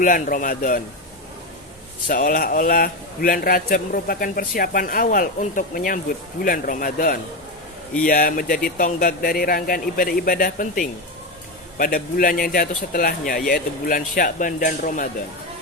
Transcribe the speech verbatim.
bulan Ramadan. Seolah-olah bulan Rajab merupakan persiapan awal untuk menyambut bulan Ramadan. Ia menjadi tonggak dari rangkaian ibadah-ibadah penting pada bulan yang jatuh setelahnya, yaitu bulan Sya'ban dan Ramadan.